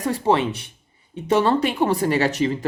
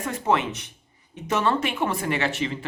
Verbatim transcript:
são expoente. Então não tem como ser negativo. Então